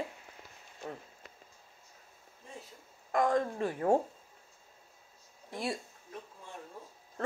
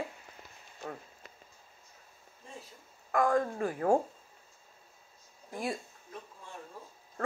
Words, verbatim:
うんないでしょ。あるよ。ゆロックもあるの？